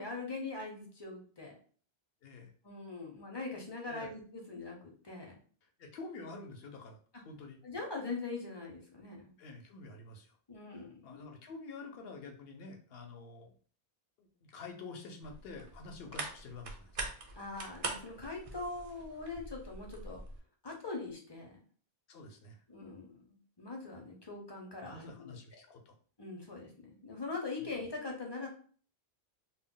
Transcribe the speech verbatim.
やるげに相槌を打って。ええ。うん、ま、何かしながら相ええ。槌打つんじゃなくって。いや、興味はあるんですよ、だから、あ、ほんとに。じゃあ、全然いいじゃないですかね。ええ、興味ありますよ。うん。あ、だから興味があるから逆にね、あの、回答してしまって、話をおかしくしてるわけじゃないですか。ああ、その回答をね、ちょっともうちょっと後にして、そうですね。うん、まずはね、共感からまずは話を聞始めて。くこと。うん、そうですね。でもその後意見言いたかったなら